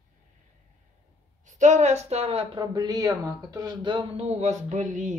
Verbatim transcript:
Старая-старая проблема, которая уже давно у вас болит.